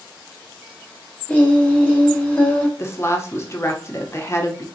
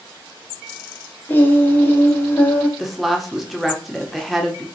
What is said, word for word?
This last was directed at the head of the